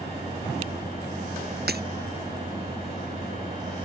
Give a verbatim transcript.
(no speech)